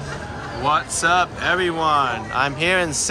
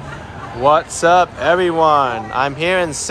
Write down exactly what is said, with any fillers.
What's up, everyone? I'm here in